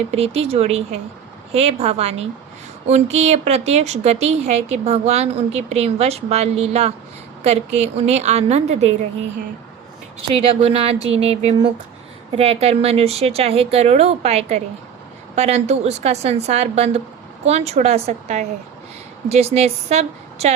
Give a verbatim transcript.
प्रीति जोड़ी है। हे भवानी, उनकी ये प्रत्यक्ष गति है कि भगवान उनकी प्रेमवश बाल लीला करके उन्हें आनंद दे रहे हैं। श्री रघुनाथ जी ने विमुख रहकर मनुष्य चाहे करोड़ों उपाय करे, परंतु उसका संसार बंध कौन छुड़ा सकता है। जिसने सब